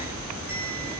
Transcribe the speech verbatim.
(no speech)